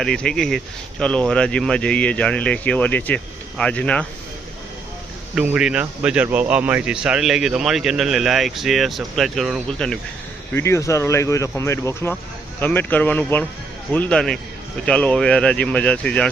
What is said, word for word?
થઈ ગઈ છે। ચાલો હરાજીમાં જઈએ, જાણી લે કેવા રહે છે આજના ડુંગળીના બજાર ભાવ। આ માહિતી સારી લાગી તો અમારી ચેનલને લાઇક શેર સબસ્ક્રાઈબ કરવાનું ભૂલતા નહીં। વિડીયો સારો લાગ્યો હોય તો કમેન્ટ બોક્સમાં કમેન્ટ કરવાનું પણ ભૂલતા નહીં। તો ચાલો હવે હરાજીમાં જતી જાણ